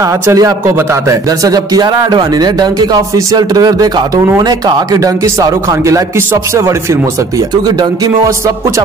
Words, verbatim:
चलिए आपको बताते हैं। दरअसल जब कियारा आडवाणी ने डंकी का ऑफिशियल ट्रेलर देखा तो उन्होंने कहा कि डंकी शाहरुख खान की लाइफ की सबसे बड़ी फिल्म हो सकती है, क्योंकि डंकी में वो सब कुछ